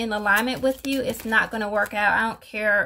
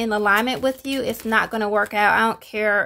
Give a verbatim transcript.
in alignment with you, it's not going to work out. I don't care